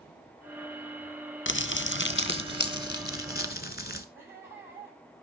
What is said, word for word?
(no speech)